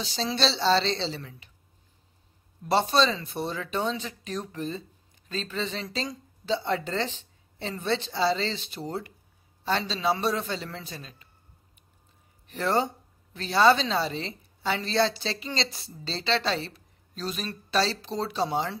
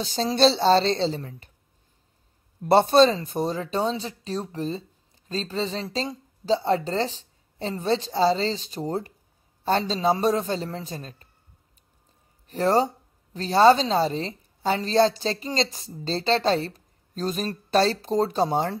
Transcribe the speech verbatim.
a single array element. Buffer_info returns a tuple representing the address in which array is stored and the number of elements in it. Here we have an array and we are checking its data type using typecode command